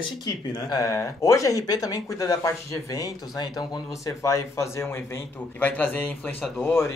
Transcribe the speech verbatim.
essa equipe, né? É. Hoje a R P também cuida da parte de eventos, né? Então, quando você vai fazer um evento e vai trazer influenciadores,